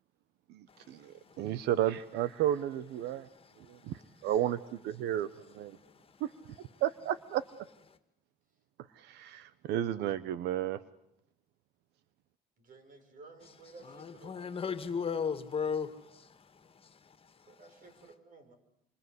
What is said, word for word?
And he said, I, I told niggas you asked. I want to keep the hair from me. This nigga, man. I ain't playing no jewels, bro.